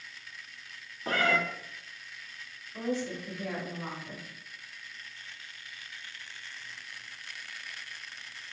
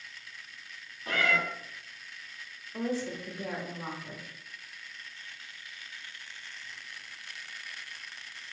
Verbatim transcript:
Listen to their any longer.